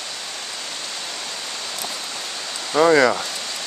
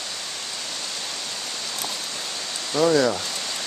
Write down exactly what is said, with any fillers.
Oh yeah.